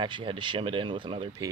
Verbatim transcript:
Actually had to shim it in with another piece.